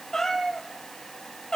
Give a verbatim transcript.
(no speech)